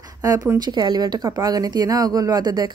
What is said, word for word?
පුංචි කෑලි වලට කපාගෙන තියෙනවා. ඔයගොල්ලෝ අද දැක